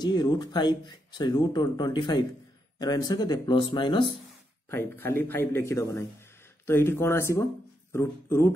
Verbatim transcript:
root five sorry root twenty five यार answer के plus minus five खाली five लिखिदब ना तो ये कौन आसीबो रूट रूट